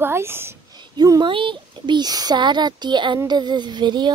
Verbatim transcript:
Guys, you might be sad at the end of this video.